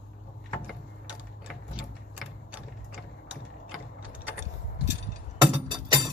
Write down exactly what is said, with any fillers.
(no speech)